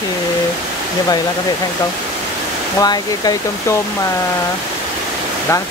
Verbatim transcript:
thì như vậy là có thể thành công. Ngoài cái cây chôm chôm mà đang